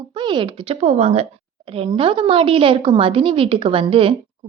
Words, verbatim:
குப்பையை எடுத்துட்டு போவாங்க. ரெண்டாவது மாடியில இருக்கும் மதினி வீட்டுக்கு வந்து